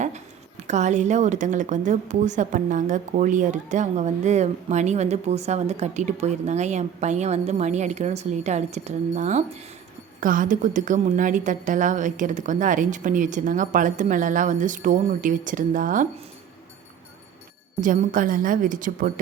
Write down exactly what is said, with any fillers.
காலையில் ஒருத்தங்களுக்கு வந்து பூசை பண்ணாங்க, கோழி அறுத்து. அவங்க வந்து மணி வந்து பூசா வந்து கட்டிட்டு போயிருந்தாங்க. என் பையன் வந்து மணி அடிக்கணும்னு சொல்லிட்டு அடிச்சிட்டு இருந்தான். காது குத்துக்கு முன்னாடி தட்டெல்லாம் வைக்கிறதுக்கு வந்து அரேஞ்ச் பண்ணி வச்சுருந்தாங்க. பழத்து மேலெல்லாம் வந்து ஸ்டோன் ஒட்டி வச்சுருந்தா. ஜமுக்காலெல்லாம் விரித்து போட்டு